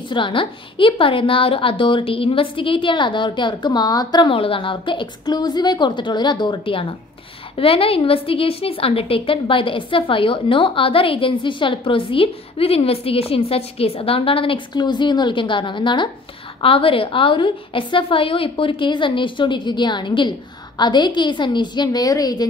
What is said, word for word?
ഫീച്ചറാണ്. ഈ പറയുന്ന ഒരു അതോറിറ്റി, ഇൻവെസ്റ്റിഗേറ്റ് ചെയ്യാനുള്ള അതോറിറ്റി അവർക്ക് മാത്രമുള്ളതാണ്, അവർക്ക് എക്സ്ക്ലൂസീവായി കൊടുത്തിട്ടുള്ള ഒരു അതോറിറ്റിയാണ്. When an investigation is undertaken by the S F I O, no other agency shall proceed with investigation in such case. അതുകൊണ്ടാണ് അതിന് എക്സ്ക്ലൂസീവ് എന്ന് വിളിക്കാൻ കാരണം. എന്താണ്, അവർ ആ ഒരു എസ് എഫ് ഐ ഒ ഇപ്പോൾ ഒരു കേസ് അന്വേഷിച്ചുകൊണ്ടിരിക്കുകയാണെങ്കിൽ അതേ കേസ് അന്വേഷിക്കാൻ വേറൊരു ഏജൻസി